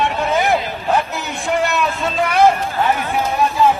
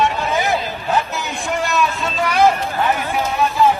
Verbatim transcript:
अतिशय सुंदर आणि